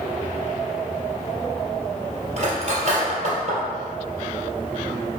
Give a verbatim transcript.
(no speech)